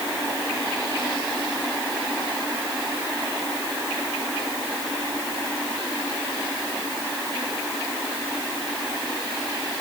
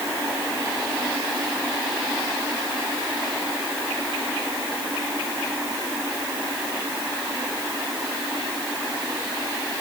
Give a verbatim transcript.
(no speech)